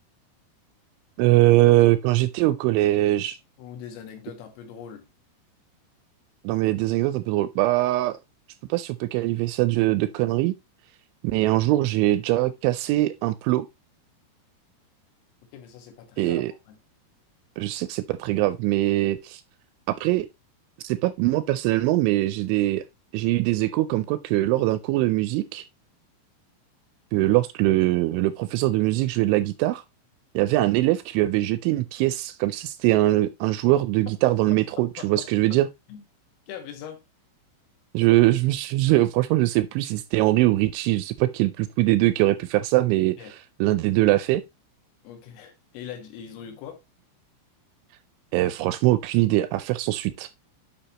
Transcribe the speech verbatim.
Euh, quand j'étais au collège, Ou des anecdotes un peu drôles. dans mes des anecdotes un peu drôles, bah, je sais pas si on peut qualifier ça de, de conneries, mais un jour j'ai déjà cassé un plot Ok, mais ça, c'est pas très grave en et vrai. je sais que c'est pas très grave, mais après, c'est pas moi personnellement, mais j'ai des, j'ai eu des échos comme quoi que lors d'un cours de musique, que lorsque le, le professeur de musique jouait de la guitare, il y avait un élève qui lui avait jeté une pièce, comme si c'était un, un joueur de guitare dans le métro, tu vois ce que je veux dire? Qui a fait ça? Je, je, me suis- je- franchement, je sais plus si c'était Henri ou Richie. Je sais pas qui est le plus fou des deux qui aurait pu faire ça, mais Ok, l'un des deux l'a fait. ok. Et, il a- et ils ont eu quoi? Et franchement, aucune idée à faire sans suite.